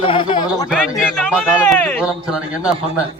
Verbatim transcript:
முதலமைச்சர் நீங்க என்ன சொன்ன